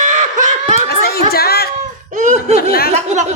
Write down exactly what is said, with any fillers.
Asa i-jack? Bulaklak.